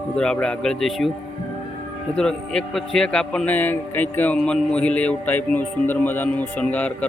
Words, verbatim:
મિત્રો આપણે આગળ જઈશું મિત્રો. એક પછી એક આપણને કંઈક મન મોહી લે એવું ટાઈપનું સુંદર મજાનું શણગાર કર